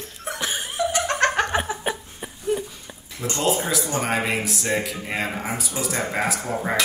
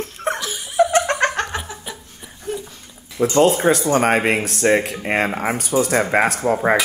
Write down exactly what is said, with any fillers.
With both Crystal and I being sick, and I'm supposed to have basketball practice